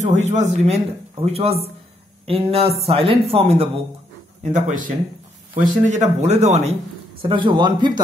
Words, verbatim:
which was remained, which was in a silent form in the book, in the question. Question e jeta bole deoa nei seta hocche one fifth